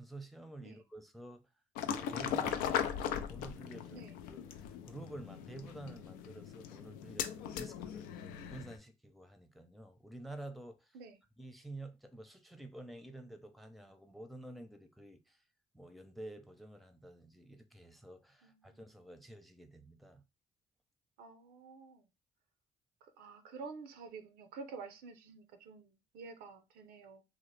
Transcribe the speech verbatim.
그래서 시험을 네. 이루어서 돈을 들여서 네. 그 그룹을 만 대부단을 만들어서 돈을 들여서 데스크를 분산시키고 하니까요. 우리나라도 네. 이 신용 뭐 수출입은행 이런 데도 관여하고 모든 은행들이 거의 뭐 연대 보증을 한다든지 이렇게 해서 발전소가 지어지게 됩니다. 아, 그, 아 그런 사업이군요. 그렇게 말씀해 주시니까 좀 이해가 되네요.